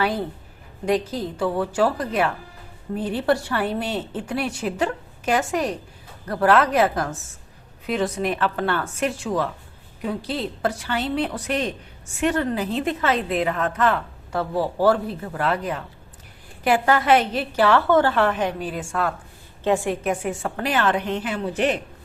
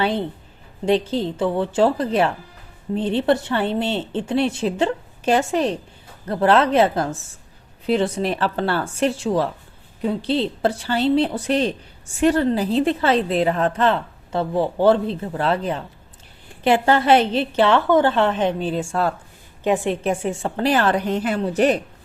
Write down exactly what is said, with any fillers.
परछाई देखी तो वो चौंक गया। मेरी परछाई में इतने छिद्र कैसे? घबरा गया कंस। फिर उसने अपना सिर छुआ, क्योंकि परछाई में उसे सिर नहीं दिखाई दे रहा था। तब वो और भी घबरा गया। कहता है, ये क्या हो रहा है मेरे साथ? कैसे कैसे सपने आ रहे हैं मुझे।